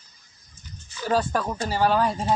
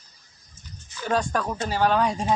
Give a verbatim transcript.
रस्ता कुठून आहे मला माहिती नाही.